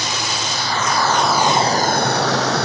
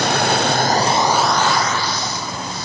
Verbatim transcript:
(no speech)